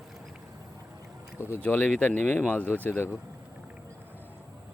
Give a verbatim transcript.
কত জলের ভিতর নেমে মাছ ধরছে দেখো।